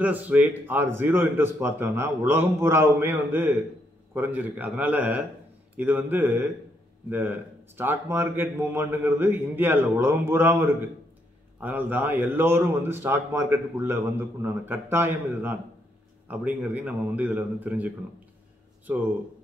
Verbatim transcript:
Interest rate R zero interest பார்த்தோம்னா உலகம் பூராவுமே வந்து குறைஞ்சிருக்கு. அதனால இது வந்து இந்த ஸ்டாக் மார்க்கெட் மூவ்மெண்ட்டுங்கிறது இந்தியாவில் உலகம் பூராவும் இருக்கு. அதனால தான் எல்லோரும் வந்து ஸ்டாக் மார்க்கெட்டுக்குள்ளே வந்து உண்டான கட்டாயம் இதுதான் அப்படிங்கிறதையும் நம்ம வந்து இதில் வந்து தெரிஞ்சுக்கணும். ஸோ